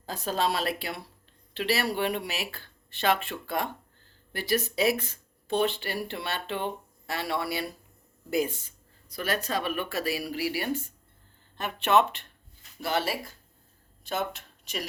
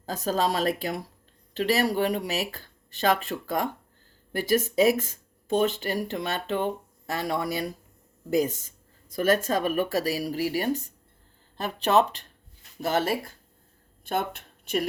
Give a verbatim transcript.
Assalamu alaikum. Today I'm going to make shakshuka, which is eggs poached in tomato and onion base. So let's have a look at the ingredients. I have chopped garlic, chopped chili,